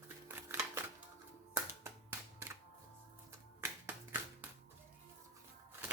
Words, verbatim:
(no speech)